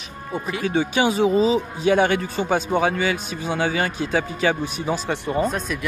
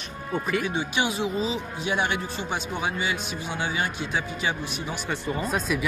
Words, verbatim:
au prix de quinze euros. Il y a la réduction passeport annuel si vous en avez un qui est applicable aussi dans ce restaurant. Ça c'est bien.